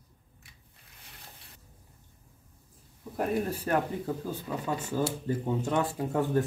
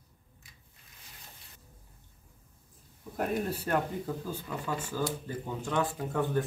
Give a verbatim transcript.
pe care ele se aplică pe o suprafață de contrast în cazul de